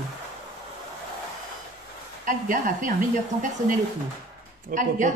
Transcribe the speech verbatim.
Algar a fait un meilleur temps personnel au tour. Algar